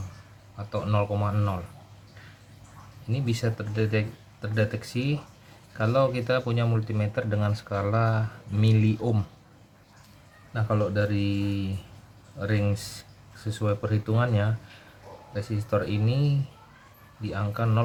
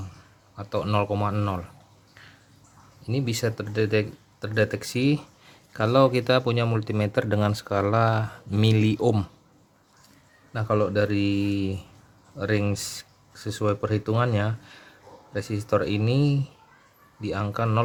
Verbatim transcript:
atau nol koma nol. Ini bisa terdetek, terdeteksi kalau kita punya multimeter dengan skala miliohm. Nah, kalau dari range sesuai perhitungannya, resistor ini di angka nol